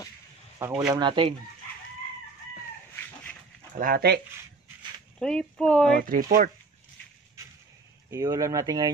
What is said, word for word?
Pang-ulam natin. Kalahati. three fourths. Oh, three fourths. Iulam natin ngayon